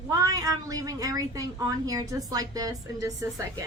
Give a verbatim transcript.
why I'm leaving everything on here just like this in just a second.